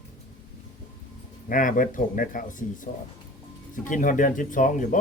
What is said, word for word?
หน้าเบิดถกในข้าวสี่ซอดสิกินฮอดเดือนสิบสองอยู่บ่